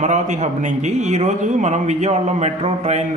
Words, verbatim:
Amaravati hub నుంచి ఈరోజు మనం విజయవాడలో మెట్రో ట్రైన్